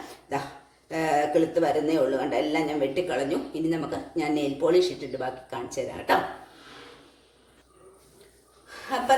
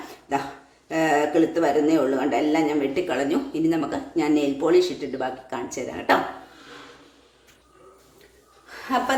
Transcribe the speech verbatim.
ഇതാ കിളുത്ത് വരുന്നേ ഉള്ളൂ. കണ്ട എല്ലാം ഞാൻ വെട്ടിക്കളഞ്ഞു. ഇനി നമുക്ക് ഞാൻ നെയിൽ പോളിഷ് ഇട്ടിട്ട് ബാക്കി കാണിച്ചു തരാം കേട്ടോ. അപ്പം